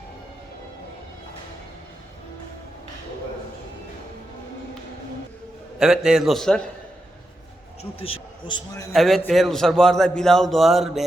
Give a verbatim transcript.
Evet değerli dostlar. Çok teşekkür ederim. Evet değerli dostlar, bu arada Bilal Doğar ve